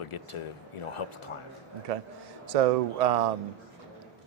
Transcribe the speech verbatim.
get to, you know, help the client. Okay. So um,